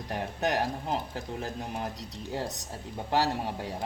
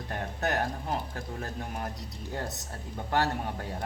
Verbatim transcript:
Duterte, ano ho, katulad ng mga D D S at iba pa ng mga bayaran.